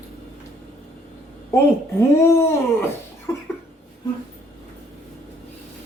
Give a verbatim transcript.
오, 오.